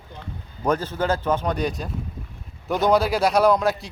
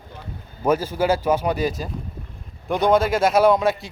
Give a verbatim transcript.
বলছে শুধু একটা চশমা দিয়েছে। তো তোমাদেরকে দেখালাম আমরা কি